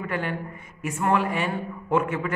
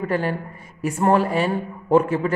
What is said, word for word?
capital N, small n or capital